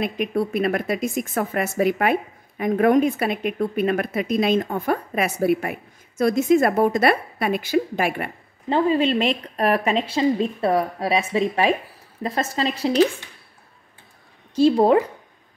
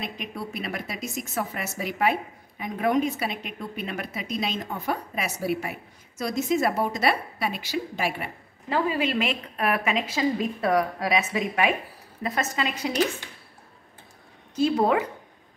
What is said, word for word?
connected to pin number thirty-six of Raspberry Pi, and ground is connected to pin number thirty-nine of a Raspberry Pi. So this is about the connection diagram. Now we will make a connection with uh, a Raspberry Pi. The first connection is keyboard